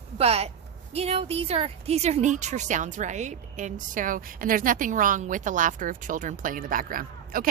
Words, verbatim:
But you know, these are these are nature sounds, right? And so, and there's nothing wrong with the laughter of children playing in the background. Okay.